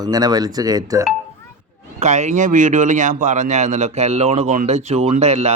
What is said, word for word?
ഇങ്ങനെ വലിച്ചു കയറ്റുക. കഴിഞ്ഞ വീഡിയോയിൽ ഞാൻ പറഞ്ഞായിരുന്നല്ലോ കല്ലോണ് കൊണ്ട് ചൂണ്ടയല്ല